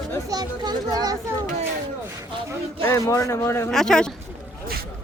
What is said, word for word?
এই মরনে মরনে